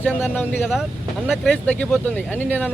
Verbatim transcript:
చందన్న ఉంది కదా, అన్న క్రేజ్ తగ్గిపోతుంది అని నేను